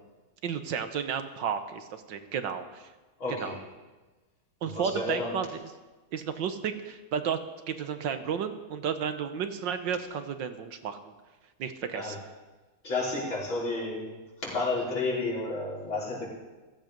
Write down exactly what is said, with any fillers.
In Luzern, so in einem Park ist das drin, genau. Okay. genau. Und vor dem Denkmal ist, ist noch lustig, weil dort gibt es einen kleinen Brunnen und dort, wenn du Münzen reinwirfst, kannst du den Wunsch machen. Nicht vergessen. Klassiker, so wie Donald Trevi oder was nicht,